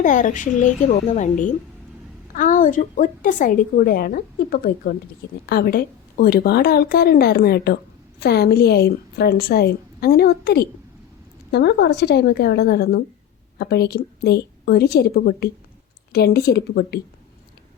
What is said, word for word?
ഡയറക്ഷനിലേക്ക് പോകുന്ന വണ്ടിയും ആ ഒരു ഒറ്റ സൈഡിൽ കൂടെയാണ് ഇപ്പോൾ പോയിക്കൊണ്ടിരിക്കുന്നത്. അവിടെ ഒരുപാട് ആൾക്കാരുണ്ടായിരുന്നു കേട്ടോ, ഫാമിലിയായും ഫ്രണ്ട്സായും അങ്ങനെ ഒത്തിരി. നമ്മൾ കുറച്ച് ടൈമൊക്കെ അവിടെ നടന്നു. അപ്പോഴേക്കും ദേ ഒരു ചെരുപ്പ് പൊട്ടി, രണ്ട് ചെരുപ്പ് പൊട്ടി.